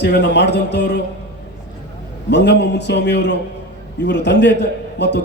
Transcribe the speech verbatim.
ಸೇವೆಯನ್ನು ಮಾಡಿದಂಥವರು ಮಂಗಮ್ಮ ಮುನ್ಸ್ವಾಮಿಯವರು, ಇವರು ತಂದೆ ಮತ್ತು